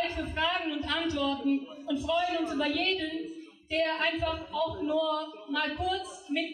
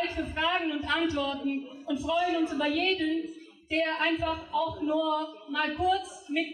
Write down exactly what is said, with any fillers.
für Fragen und Antworten und freuen uns über jeden, der einfach auch nur mal kurz mit